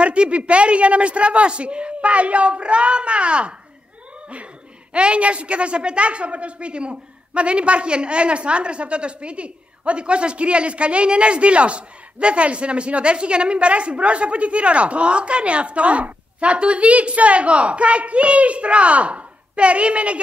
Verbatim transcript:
Χαρτί πιπέρι για να με στραβώσει. Παλιοβρώμα! Έννοια σου και θα σε πετάξω από το σπίτι μου. Μα δεν υπάρχει ένας άντρας σε αυτό το σπίτι. Ο δικός σας, κυρία Λεσκαλιά, είναι ένας δειλός. Δεν θέλησε να με συνοδεύσει για να μην περάσει μπρος από τη θηρορό. Το έκανε αυτό. Α. Θα του δείξω εγώ. Κακίστρο! Περίμενε και